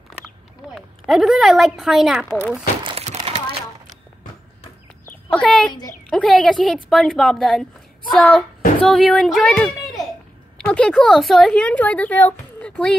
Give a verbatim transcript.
Boy. That's because I like pineapples. Oh, I don't. Oh, okay. Okay, I guess you hate SpongeBob then. What? So, so if you enjoyed okay, this, I made it. Okay, cool. So if you enjoyed this video, please.